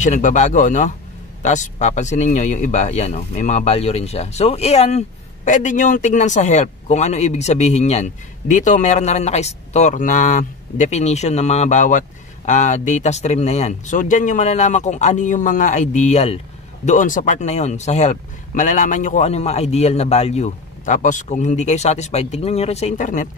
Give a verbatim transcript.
siya nagbabago, no? Tapos papansinin nyo yung iba, yan oh, may mga value rin siya. So iyan, pwede nyo tingnan sa help kung ano ibig sabihin yan. Dito meron na rin naka-store na definition ng mga bawat uh, data stream na yan. So dyan nyo malalaman kung ano yung mga ideal. Doon sa part na yon, sa help, malalaman nyo kung ano yung mga ideal na value. Tapos kung hindi kayo satisfied, tignan nyo rin sa internet